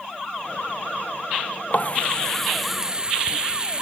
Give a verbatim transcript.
(no speech)